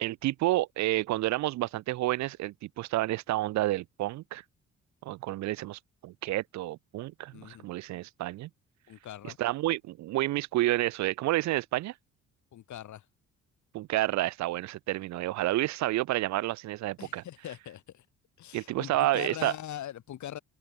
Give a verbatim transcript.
El tipo, eh, cuando éramos bastante jóvenes, el tipo estaba en esta onda del punk, o en Colombia le decimos punqueto o punk, no sé cómo Ujú. le dicen en España. Y Puncarra. estaba muy, muy inmiscuido en eso. ¿Eh? ¿Cómo le dicen en España? Puncarra. Puncarra, está bueno ese término. Eh. Ojalá lo hubiese sabido para llamarlo así en esa época. Y el tipo En estaba, está, Puncarra, Puncarra